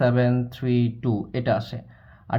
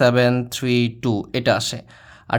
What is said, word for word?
Seven three two এটা আসে। আর